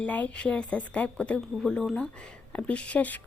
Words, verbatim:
Like share subscribe করতে ভুলো না। আর বিশ্বাস